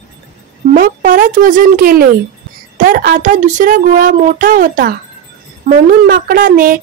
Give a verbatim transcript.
मग परत वजन केले तर आता दुसरा गोळा मोठा होता. म्हणून माकडाने